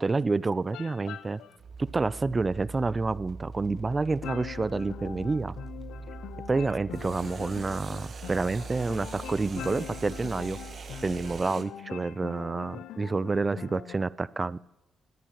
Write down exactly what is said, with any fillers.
E là io gioco praticamente tutta la stagione senza una prima punta, con Dybala che entrava e usciva dall'infermeria, e praticamente giocammo con uh, veramente un attacco ridicolo. Infatti a gennaio prendemmo Vlahovic per uh, risolvere la situazione attaccante.